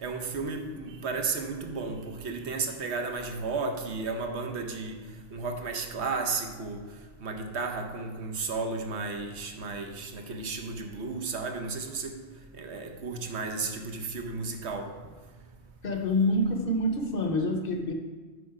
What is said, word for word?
É um filme, parece ser muito bom, porque ele tem essa pegada mais de rock, é uma banda de um rock mais clássico, uma guitarra com, com solos mais, mais naquele estilo de blues, sabe? Não sei se você é, curte mais esse tipo de filme musical. Cara, eu nunca fui muito fã, mas eu fiquei bem